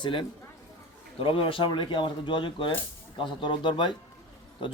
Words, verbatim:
ছিলেন। তো রমজান মাস সামনে রেখে আমার সাথে যোগাযোগ করে কাঁচা তরফদার ভাই